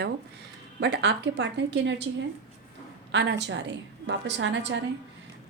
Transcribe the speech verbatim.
हो, बट आपके पार्टनर की एनर्जी है आना चाह रहे हैं, वापस आना चाह रहे हैं,